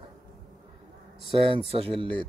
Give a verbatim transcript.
senza celletta.